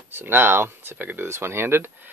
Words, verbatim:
So now, let's see if I can do this one-handed.